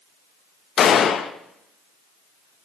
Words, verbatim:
(no speech)